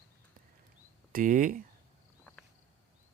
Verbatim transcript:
D